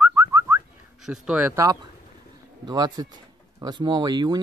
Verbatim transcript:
Шестой этап, двадцать восьмого июня.